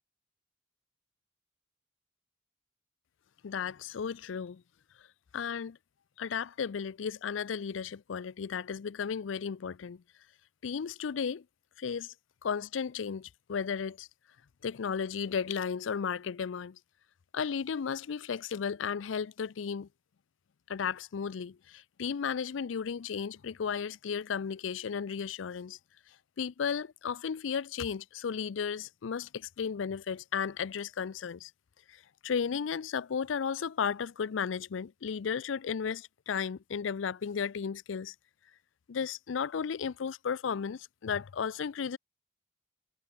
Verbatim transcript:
That's so true. And adaptability is another leadership quality that is becoming very important. Teams today face constant change, whether it's technology, deadlines, or market demands. A leader must be flexible and help the team adapt smoothly. Team management during change requires clear communication and reassurance. People often fear change, so leaders must explain benefits and address concerns. Training and support are also part of good management. Leaders should invest time in developing their team skills. This not only improves performance but also increases